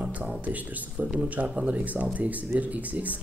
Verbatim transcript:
Artı altı eşittir sıfır. Bunun çarpanları eksi altı, eksi bir, x, x.